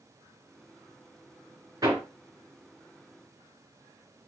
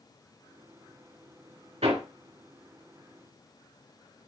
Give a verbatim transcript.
(no speech)